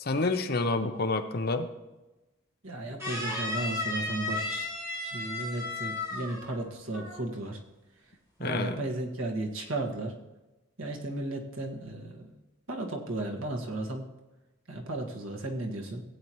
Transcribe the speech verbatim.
Sen ne düşünüyorsun abi bu konu hakkında? Ya yapay zeka bana sorarsan boş iş. Şimdi milleti yeni para tuzağı kurdular. Yani He. yapay zeka diye çıkardılar. Ya işte milletten e, para topluyorlar. Bana sorarsan yani para tuzağı. Sen ne diyorsun?